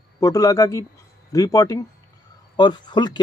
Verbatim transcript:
Portulaca की reporting और full